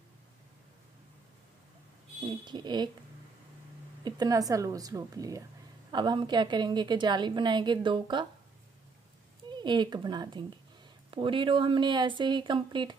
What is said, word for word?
देखिए एक इतना सा लूज लूप लिया। अब हम क्या करेंगे कि जाली बनाएंगे, दो का एक बना देंगे। पूरी रो हमने ऐसे ही कंप्लीट